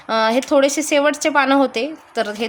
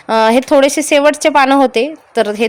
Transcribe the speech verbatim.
हे थोडेसे शेवटचे पानं होते, तर हे